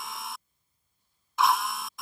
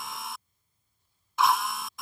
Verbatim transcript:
(no speech)